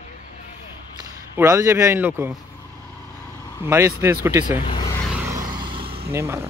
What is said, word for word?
उड़ा दीजिए भैया इन लोग को, मारिए सीधे स्कूटी से। नहीं मारा।